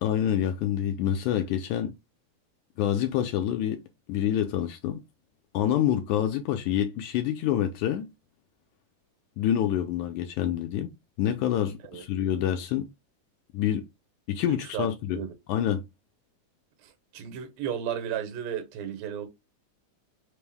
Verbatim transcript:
Aynen yakın değil. Mesela geçen Gazi Paşalı bir biriyle tanıştım. Anamur Gazi Paşa yetmiş yedi kilometre. Dün oluyor bunlar geçen dediğim. Ne kadar Evet. sürüyor dersin? Bir, iki Üç buçuk saat saat sürüyor. sürüyordu. Aynen. Çünkü yollar virajlı ve tehlikeli.